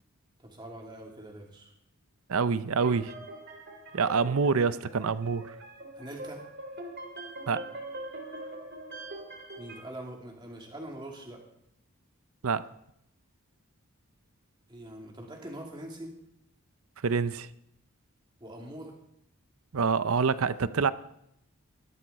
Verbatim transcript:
طب صعب عليا قوي كده يا باشا. أوي أوي. يا أمور يا اسطى، كان أمور. انيلكا. لا. مين قلم من- مش قلم روش لا. لا. ايه يا عم، انت متأكد ان هو فرنسي؟ فرنسي. وامور. اه، اقول لك انت بتلعب.